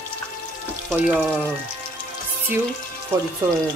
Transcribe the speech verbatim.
for your stew, for the